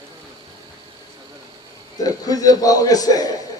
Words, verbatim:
খুঁজে পাওয়া গেছে